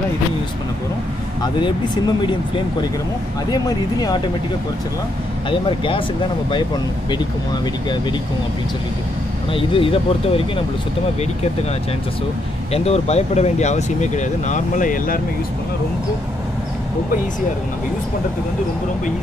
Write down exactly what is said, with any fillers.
இதையும் யூஸ் பண்ண போகிறோம். அதில் எப்படி சிம்ம மீடியம் ஃப்ளேம் குறைக்கிறோமோ அதே மாதிரி இதுலேயும் ஆட்டோமேட்டிக்காக குறைச்சிடலாம். அதே மாதிரி கேஸுக்கு தான் நம்ம பயப்படணும், வெடிக்குமா வெடிக்க வெடிக்கும் அப்படின்னு சொல்லிட்டு. ஆனால் இது இதை பொறுத்த வரைக்கும் நம்மளுக்கு சுத்தமாக வெடிக்கிறதுக்கான சான்சஸோ எந்த ஒரு பயப்பட வேண்டிய அவசியமே கிடையாது. நார்மலாக எல்லாருமே யூஸ் பண்ணால் ரொம்ப ரொம்ப ஈஸியாக இருக்கும். நம்ம யூஸ் பண்ணுறதுக்கு வந்து ரொம்ப ரொம்ப ஈஸி.